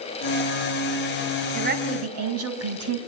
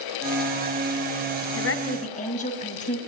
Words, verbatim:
Directly the angel painting